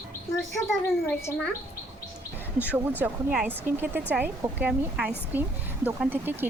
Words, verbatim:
অসাধারণ হয়েছে মা। সবুজ যখনই আইসক্রিম খেতে চাই ওকে আমি আইসক্রিম দোকান থেকে কিনে